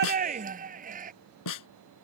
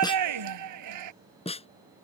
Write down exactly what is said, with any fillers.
(no speech)